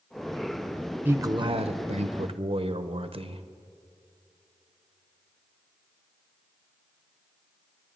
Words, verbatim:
Be glad at banquet warrior worthy.